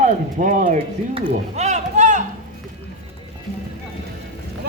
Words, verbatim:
One, four, two.